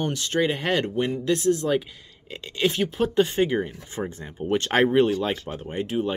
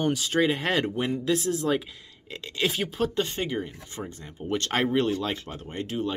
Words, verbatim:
straight ahead when this is like, if you put the figure in, for example, which I really like, by the way, I do like